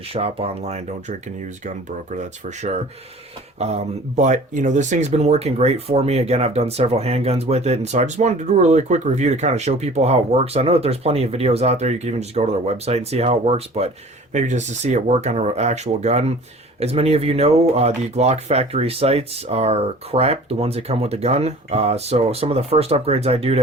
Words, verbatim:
shop online. Don't drink and use gun broker, that's for sure. Um, but, you know, this thing's been working great for me. Again, I've done several handguns with it, and so I just wanted to do a really quick review to kind of show people how it works. I know that there's plenty of videos out there. You can even just go to their website and see how it works, but maybe just to see it work on an actual gun. As many of you know, uh, the Glock factory sights are crap, the ones that come with the gun. Uh, so some of the first upgrades I do to